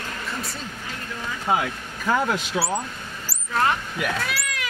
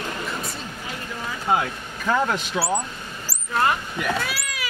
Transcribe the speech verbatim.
Come sing. How you doing? Hi. Can I have a straw? Straw? Yeah.